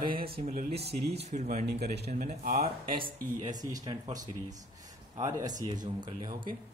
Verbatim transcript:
है similarly series field winding का resistance मैंने R S E, S E stand for series, R S E zoom कर लिया। Okay